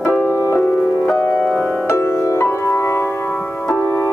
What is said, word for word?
(no speech)